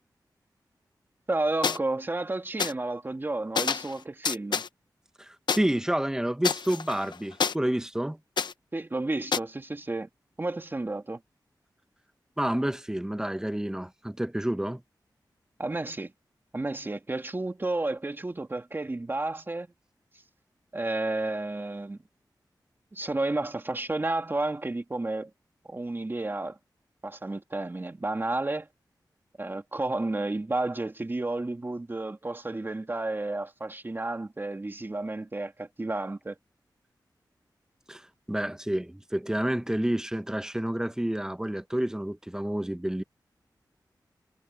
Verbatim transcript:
Ciao Rocco, sei andato al cinema l'altro giorno, hai visto qualche film? Sì, ciao Daniele, ho visto Barbie. Tu l'hai visto? Sì, l'ho visto, sì sì sì. Come ti è sembrato? Ma un bel film, dai, carino. A te è piaciuto? A me sì, a me sì, è piaciuto, è piaciuto perché di base eh, sono rimasto affascinato anche di come ho un'idea, passami il termine, banale, eh, con i budget di Hollywood possa diventare affascinante, visivamente accattivante. Beh, sì, effettivamente lì sce- tra scenografia, poi gli attori sono tutti famosi, bellissimi.